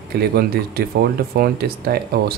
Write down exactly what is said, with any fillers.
Click on this default font style or